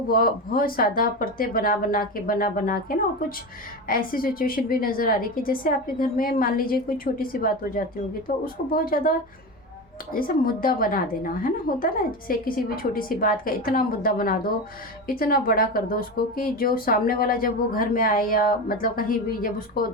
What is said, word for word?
बहुत ज़्यादा परतें बना बना के बना बना के ना, और कुछ ऐसी सिचुएशन भी नज़र आ रही कि जैसे आपके घर में मान लीजिए कोई छोटी सी बात हो जाती होगी तो उसको बहुत ज़्यादा जैसे मुद्दा बना देना, है ना, होता ना, जैसे किसी भी छोटी सी बात का इतना मुद्दा बना दो, इतना बड़ा कर दो उसको कि जो सामने वाला जब वो घर में आए या मतलब कहीं भी जब उसको